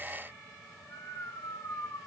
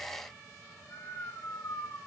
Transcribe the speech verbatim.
(no speech)